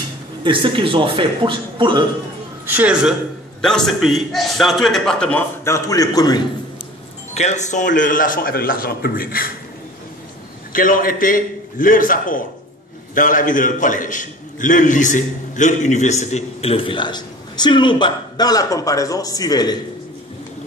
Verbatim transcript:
Et ce qu'ils ont fait pour, pour eux, chez eux, dans ce pays, dans tous les départements, dans toutes les communes. Quelles sont les relations avec l'argent public? Quels ont été leurs apports dans la vie de leur collège, leur lycée, leur université et leur village? S'ils nous battent dans la comparaison, suivez-les.